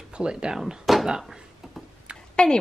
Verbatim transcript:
pull it down like that. Anyway,